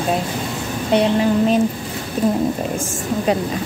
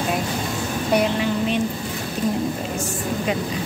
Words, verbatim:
Okay. Ayan ng mint. Tingnan guys. Ang ganda.